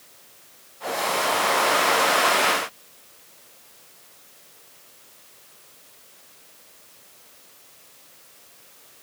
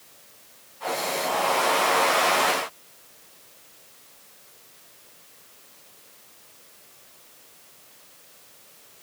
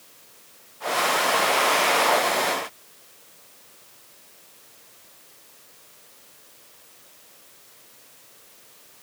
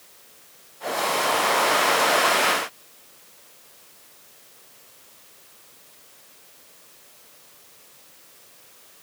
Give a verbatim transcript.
(no speech)